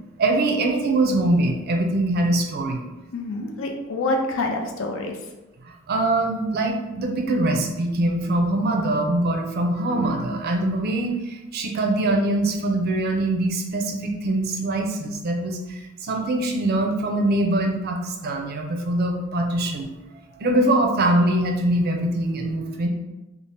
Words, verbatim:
Every everything was homemade. Everything had a story. Mhm. Like what kind of stories? Um, like the pickle recipe came from her mother, who got it from her mother, and the way she cut the onions for the biryani in these specific thin slices, that was something she learned from a neighbor in Pakistan, you know, before the partition. You know, before her family had to leave everything and move to India.